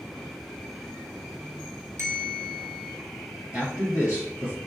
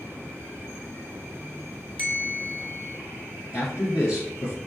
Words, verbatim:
After this,